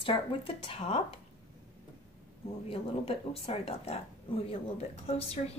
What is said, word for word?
Start with the top. Move you a little bit, oops, sorry about that. Move you a little bit closer